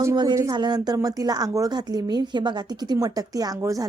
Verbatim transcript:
वगैरे झाल्यानंतर मग तिला आंघोळ घातली मी. हे बघा ती किती मटकती आंघोळ झाली